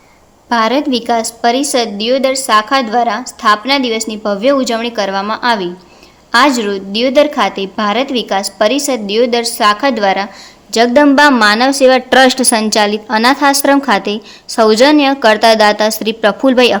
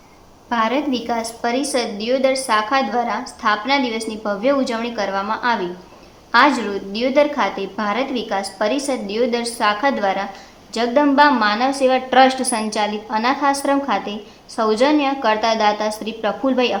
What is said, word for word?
ભારત વિકાસ પરિષદ દિયોદર શાખા દ્વારા સ્થાપના દિવસની ભવ્ય ઉજવણી કરવામાં આવી. આજરોજ દિયોદર ખાતે ભારત વિકાસ પરિષદ દિયોદર શાખા દ્વારા જગદંબા માનવ સેવા ટ્રસ્ટ સંચાલિત અનાથાશ્રમ ખાતે સૌજન્ય કરતા દાતા શ્રી પ્રફુલભાઈ